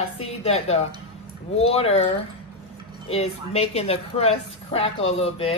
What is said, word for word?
I see that the water is making the crust crackle a little bit.